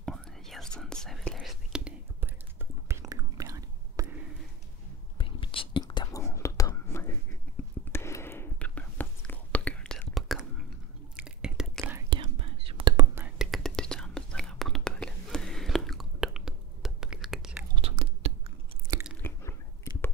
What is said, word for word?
yazın sevilirsek yine yaparız ama bilmiyorum yani. Benim için ilk defa oldu tam. Bilmiyorum nasıl oldu, göreceğiz bakalım. Editlerken ben şimdi bunlara dikkat edeceğim. Mesela bunu böyle